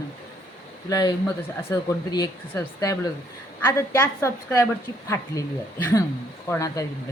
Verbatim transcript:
तुला मग असं कोणतरी एक सबस्क्रायबर आता त्याच सबस्क्रायबरची फाटलेली आहे कोणाचा